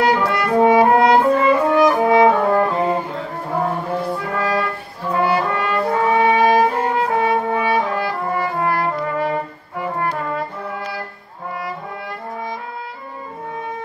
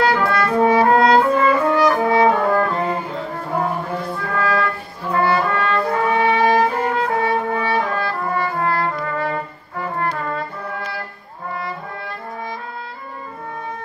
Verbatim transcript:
(no speech)